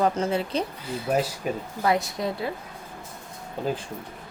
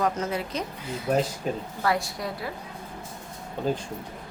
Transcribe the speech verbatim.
আপনাদেরকে বাইশ ক্যারেট বাইশ ক্যারেটের অনেক সুন্দর